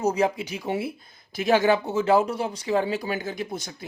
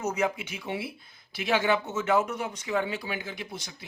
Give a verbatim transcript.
वो भी आपकी ठीक होंगी। ठीक है, अगर आपको कोई डाउट हो तो आप उसके बारे में कमेंट करके पूछ सकते हैं।